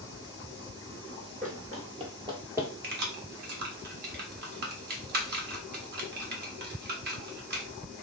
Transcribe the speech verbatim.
(no speech)